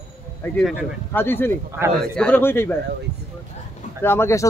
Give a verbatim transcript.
আইতে কাজ হইছে নি দুপুরে কই খাইবা তে আমাকে